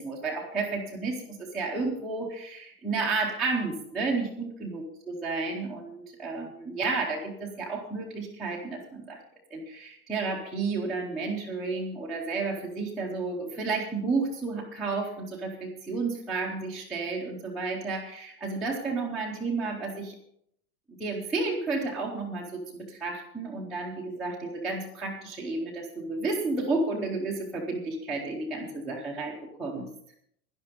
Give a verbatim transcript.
muss, weil auch Perfektionismus ist ja irgendwo 'ne Art Angst, ne, nicht gut genug zu sein. Und, ähm, ja, da gibt es ja auch Möglichkeiten, dass man sagt, jetzt in Therapie oder 'n Mentoring oder selber für sich da so vielleicht 'n Buch zu ha kauft und so Reflexionsfragen sich stellt und so weiter. Also, das wäre noch mal 'n Thema, was ich dir empfehlen könnte, auch noch mal so zu betrachten und dann, wie gesagt, diese ganz praktische Ebene, dass du 'n gewissen Druck und 'ne gewisse Verbindlichkeit in die ganze Sache reinbekommst.